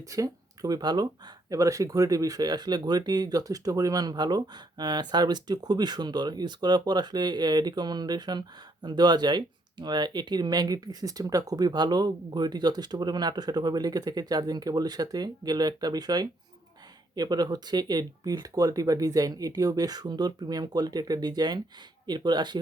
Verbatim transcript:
দিচ্ছে, খুবই ভালো। এবার আসি ঘড়িটির বিষয়ে। আসলে ঘড়িটি যথেষ্ট পরিমাণ ভালো, সার্ভিসটি খুবই সুন্দর, ইউজ করার পর আসলে রিকমেন্ডেশন দেওয়া যায়। এটির ম্যাগনেটিক সিস্টেমটা খুবই ভালো, ঘড়িটি যথেষ্ট পরিমাণে আঁটোসাঁটোভাবে লেগে থাকে চার্জিং কেবলের সাথে, গেল একটা বিষয়। এরপরে হচ্ছে এর বিল্ড কোয়ালিটি বা ডিজাইন, এটিও বেশ সুন্দর, প্রিমিয়াম কোয়ালিটির একটা ডিজাইন। এরপর আসি